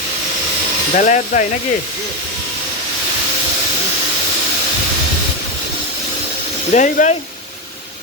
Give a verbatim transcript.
বেলায়েত ভাই নাকি রেহি ভাই